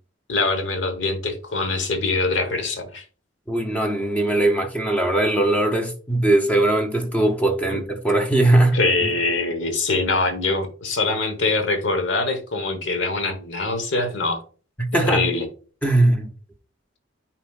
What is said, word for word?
lavarme los dientes con el cepillo de otra persona. Uy, no, ni me lo imagino, la verdad, el olor es de, seguramente estuvo potente por allá. Sí, sí, no, yo solamente recordar es como que da unas náuseas, no, terrible.